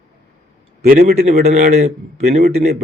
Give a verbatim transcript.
పెనిమిటిని విడనాడే పెనిమిటిని